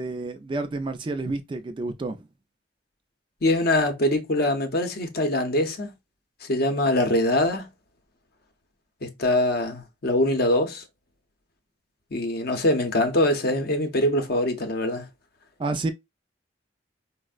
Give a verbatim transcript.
de, de artes marciales viste que te gustó? Y es una película, me parece que es tailandesa, se llama La Redada, está la uno y la dos y no sé, me encantó, esa es, es mi película favorita, la verdad. Ah, sí.